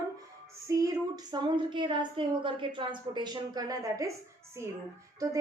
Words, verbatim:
सी root, समुद्र के रास्ते होकर के ट्रांसपोर्टेशन करना है, दैट इज सी रूट। तो